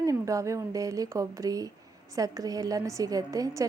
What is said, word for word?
ನಿಮ್ಗೆ ರವೆ ಉಂಡೆಯಲ್ಲಿ ಕೊಬ್ಬರಿ ಸಕ್ಕರೆ ಎಲ್ಲನೂ ಸಿಗುತ್ತೆ.